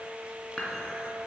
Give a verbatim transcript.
(no speech)